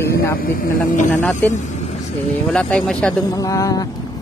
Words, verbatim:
ina-update na lang muna natin kasi wala tayong masyadong mga